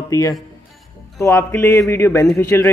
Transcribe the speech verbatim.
होती है। तो आपके लिए ये वीडियो बेनिफिशियल